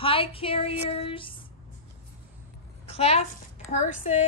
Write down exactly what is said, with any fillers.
High carriers, clasp purses.